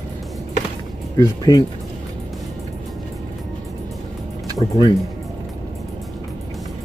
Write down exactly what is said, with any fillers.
is pink or green.